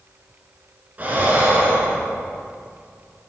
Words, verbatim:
(no speech)